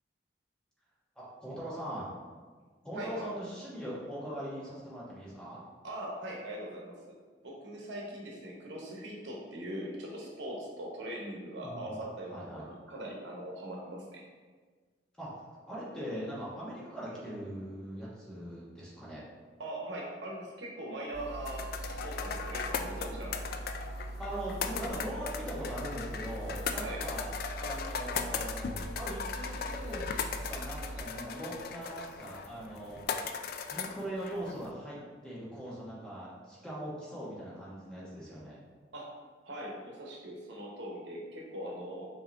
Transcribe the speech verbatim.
あ、幸太郎さん。幸はい。太郎さんの趣味をお伺いさせてもらってもいいですか？あ、はい、ありがとうございます。僕、最近ですね、クロスフィットっていう、ちょっとスポーツとトレーニングが合わさったようなものはいはい。に、かなり、あの、ハマってますね。あ、あれって、なんかアメリカから来てるやつですかね？あ、はい、あれです。結構マイナーなスポーツなんですけど、奥さんご存知なんですか？あの、僕なんか動画で見たことあるんですけど、なんはい。か、あのある一部かなんかになんか乗ったなんか、あの筋トレの要素が入っているコースのなんか、時間を競うみたいな感じのやつですよね。あ、はい、まさしくその通りで、結構あの、